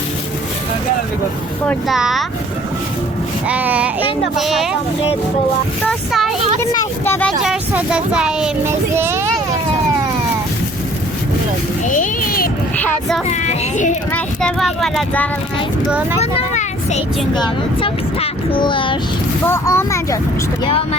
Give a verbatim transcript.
For the uh, in the dostlar indi məktəbə göstərəcəyimizi hə dostlar məktəbə aparacağımız bu bunu mən seçim qaldı. Çok tatlı. Bu o mən götürmüşdüm.